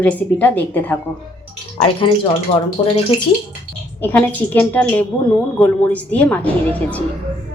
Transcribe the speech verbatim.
রেসিপিটা দেখতে থাকো। আর এখানে জল গরম করে রেখেছি, এখানে চিকেনটা লেবু নুন গোলমরিচ দিয়ে মাখিয়ে রেখেছি।